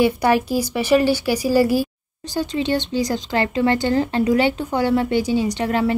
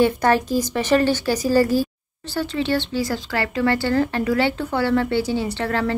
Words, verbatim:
इफ्तार की special dish कैसी लगी। For such videos please subscribe to my channel and do like to follow my page in Instagram and